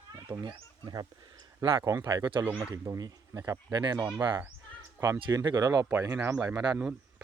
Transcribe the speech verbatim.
ตรงนี้นะครับรากของไผ่ก็จะลงมาถึงตรงนี้นะครับและแน่นอนว่าความชื้นถ้าเกิดว่าเราปล่อยให้น้ำไหลมาด้านนู้น